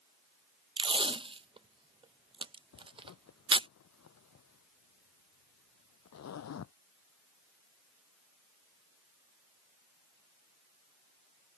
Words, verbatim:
(no speech)